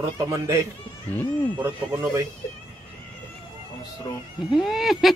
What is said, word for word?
Kurot taman day. Hmm. Kurot pa kuno bay. Monstro.